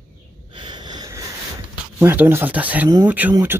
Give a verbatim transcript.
Bueno, todavía nos falta hacer mucho, mucho